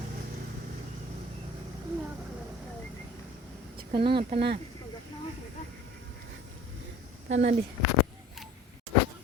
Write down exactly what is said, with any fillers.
Cekana tanah tanah di